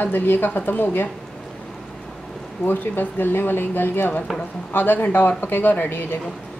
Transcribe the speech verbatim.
दलिए का ख़त्म हो गया, गोश्त भी बस गलने वाला ही, गल गया हुआ थोड़ा सा, आधा घंटा और पकेगा, रेडी हो जाएगा।